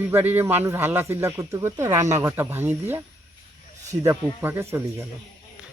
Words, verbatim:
দুই বাড়ির মানুষ হাল্লা চিল্লা করতে করতে রান্নাঘরটা ভাঙি দিয়ে সিধা পুপাকে চলে গেল।